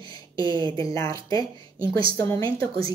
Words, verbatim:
e dell'arte in questo momento così